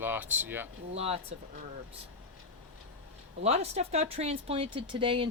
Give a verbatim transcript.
Lots, yeah. Lots of herbs. A lot of stuff got transplanted today in